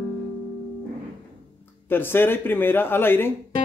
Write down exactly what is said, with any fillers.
tercera y primera al aire,